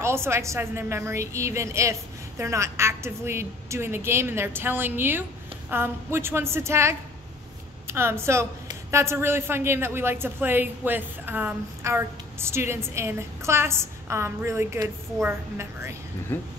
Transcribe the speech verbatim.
also exercising their memory even if they're not actively doing the game and they're telling you um, which ones to tag. Um, so that's a really fun game that we like to play with um, our students in class. Um, really good for memory. Mm-hmm.